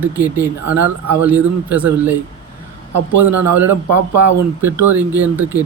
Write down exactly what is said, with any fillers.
என்று கேட்டேன். ஆனால் அவள் எதுவும் பேசவில்லை. அப்போது நான் அவளிடம், பாப்பா, உன் பெற்றோர் எங்கே என்று கேட்டேன்.